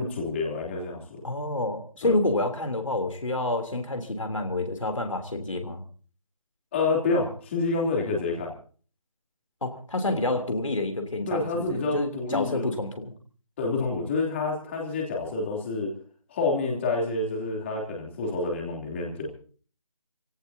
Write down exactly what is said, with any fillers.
主流了，应该这样说。哦，所以如果我要看的话，我需要先看其他漫威的，才有办法衔接吗？呃，不用，星际公司你可以直接看。哦，它算比较独立的一个篇章，它是比较就是角色不冲突。对，不冲突，就是它它这些角色都是后面在一些就是它可能复仇者联盟里面就